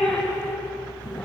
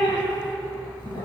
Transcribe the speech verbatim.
(no speech)